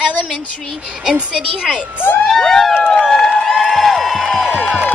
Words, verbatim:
Elementary in City Heights.